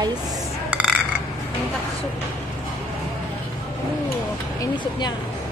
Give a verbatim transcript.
Guys, ang takso. Oh, ini supnya.